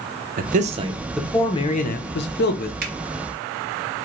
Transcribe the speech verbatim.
At this sight the poor Marionette was filled with